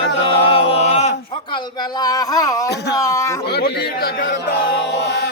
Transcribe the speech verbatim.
সকালবেলা হাওয়া